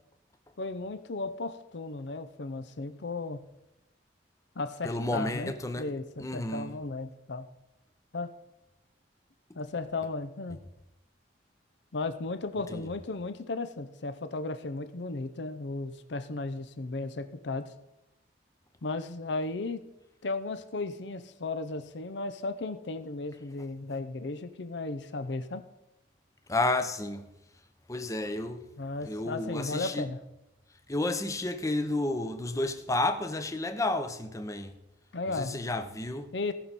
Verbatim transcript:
Foi muito oportuno, né? O filme assim, por Pelo acertar, né? momento, né? Isso, acertar o Uhum. momento e tal. Ah, acertar o momento. Ah. Mas muito oportuno, Entendi. muito, muito interessante. Assim, a fotografia é muito bonita, os personagens assim, bem executados. Mas aí tem algumas coisinhas fora assim, mas só quem entende mesmo de, da igreja que vai saber, sabe? Ah, sim. Pois é, eu Mas eu assim, vale a assisti, pena. eu assisti aquele do, dos dois papas, achei legal assim também. Não sei se você Legal. já viu.